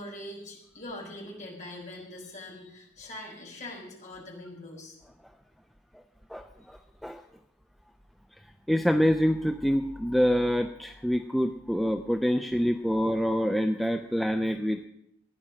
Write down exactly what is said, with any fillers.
Storage you're limited by when the sun shine, shines or the wind blows. It's amazing to think that we could uh, potentially power our entire planet with